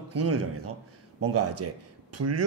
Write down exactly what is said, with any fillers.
군을 정해서 뭔가 이제 분류